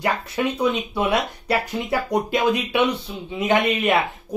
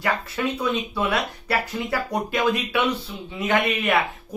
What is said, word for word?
ज्या क्षणी तो निघतो ना त्या क्षणी त्या कोट्यावधी टन्स निघालेल्या